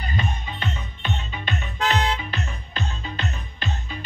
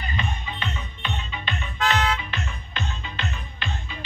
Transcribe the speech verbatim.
(no speech)